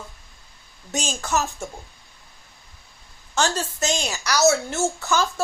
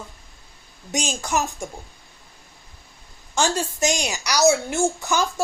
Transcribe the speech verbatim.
being comfortable. Understand, our new comfortable